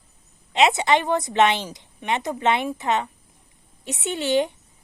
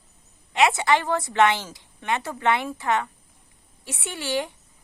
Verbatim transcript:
as I was blind, मैं तो blind था, इसीलिए